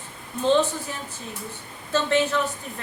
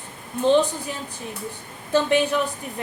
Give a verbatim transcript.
moços e antigos, também já os tiveram